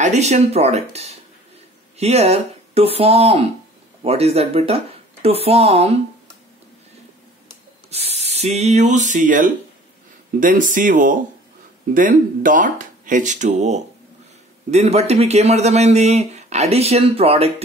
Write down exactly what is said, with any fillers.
addition product. Here to form, what is that beta? To form C u C l, then C O, then dot H two O. దీన్ని బట్టి మీకు ఏమర్థమైంది? Addition product